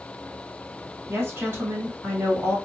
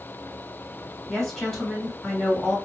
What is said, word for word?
Yes, gentlemen, I know all